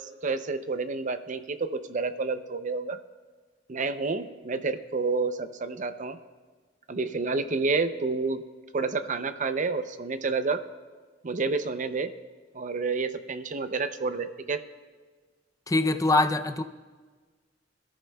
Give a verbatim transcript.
तो ऐसे थोड़े दिन बात नहीं की तो कुछ गलत वलत हो गया होगा। मैं हूँ, मैं तेरे को सब समझाता हूँ। अभी फ़िलहाल के लिए तू थोड़ा सा खाना खा ले और सोने चला जा, मुझे भी सोने दे और ये सब टेंशन वगैरह छोड़ दे, ठीक है? ठीक है, तू आ जा, तू